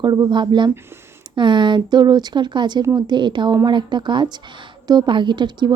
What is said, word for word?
করব ভাবলাম। তো রোজকার কাজের মধ্যে এটাও আমার একটা কাজ। তো পাখিটার কী